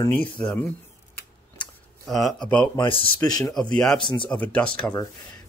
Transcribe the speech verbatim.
underneath them uh, about my suspicion of the absence of a dust cover.